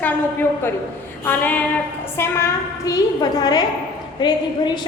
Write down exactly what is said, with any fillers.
નો ઉપયોગ કરી અને શેમાંથી વધારે રેતી ભરી